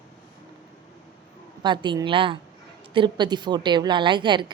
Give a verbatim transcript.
பார்த்தீங்களா? திருப்பதி ஃபோட்டோ எவ்வளோ அழகாக இருக்குது.